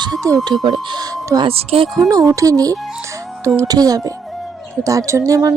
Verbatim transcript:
সাথে উঠে পড়ে। তো আজকে এখনো উঠেনি, তো উঠে যাবে, তো তার জন্য আমার